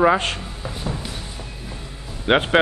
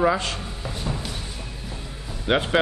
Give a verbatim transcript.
Rush. That's better.